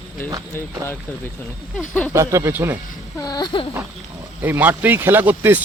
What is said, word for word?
এই ট্রাকটার পেছনে ট্রাকটার পেছনে এই মাঠটাই খেলা করতে